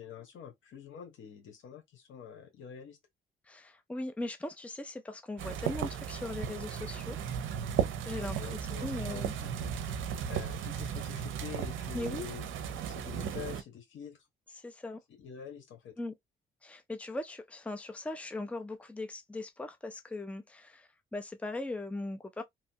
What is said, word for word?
génération a plus ou moins des des standards qui sont, heu, irréalistes. Oui, mais je pense, tu sais, c'est parce qu'on voit tellement de trucs sur les réseaux sociaux, j'ai Ouais, l'impression, heu heu, toutes les photos shootées et puis, mais oui, heu, c'est des montages, c'est des filtres, c'est ça. c'est irréaliste, en fait. Mmh. Mais tu vois, tu enfin, sur ça, je suis encore beaucoup d'ex d'espoir parce que, mmh, bah, c'est pareil, heu, mon copain